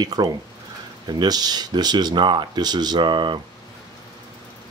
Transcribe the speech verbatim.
chrome, and this this is not. This is uh,